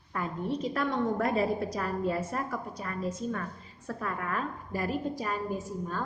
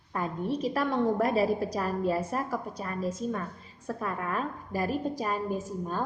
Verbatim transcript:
Tadi kita mengubah dari pecahan biasa ke pecahan desimal. Sekarang dari pecahan desimal